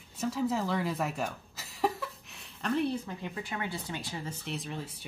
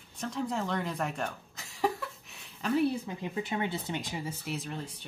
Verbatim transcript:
sometimes I learn as I go. I'm going to use my paper trimmer just to make sure this stays really straight.